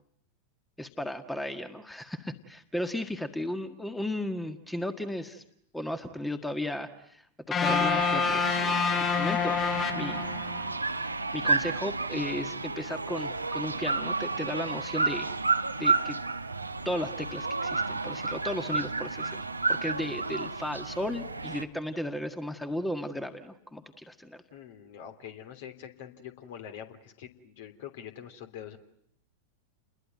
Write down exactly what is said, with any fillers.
es para, para ella, ¿no? Pero sí, fíjate, un, un, un- si no tienes o no has aprendido todavía a tocar alguno que otro este, instrumento, mi, mi consejo es empezar con, con un piano, ¿no? Te, te da la noción de, de que todas las teclas que existen, por decirlo, todos los sonidos, por así decirlo, porque es de, del fa al sol y directamente de regreso más agudo o más grave, ¿no? Como tú quieras tenerlo. Mm, ok, yo no sé exactamente yo cómo lo haría porque es que yo creo que yo tengo estos dedos